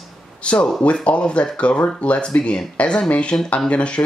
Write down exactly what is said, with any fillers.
So with all of that covered, let's begin. As I mentioned, I'm gonna show